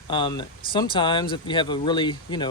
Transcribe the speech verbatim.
Um, sometimes if you have a really, you know,